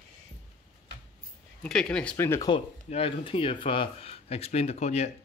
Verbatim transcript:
Okay, can I explain the code? Yeah, I don't think you've uh, explained the code yet.